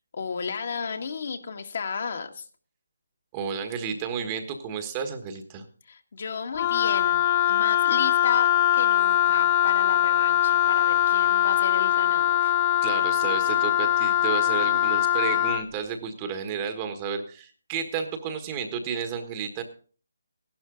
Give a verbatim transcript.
Hola Dani, ¿cómo estás? Hola Angelita, muy bien. ¿Tú cómo estás, Angelita? Yo muy bien, más lista que nunca para la revancha, para ver quién va a ser el ganador. Claro, esta vez te toca a ti, te voy a hacer algunas preguntas de cultura general. Vamos a ver qué tanto conocimiento tienes, Angelita.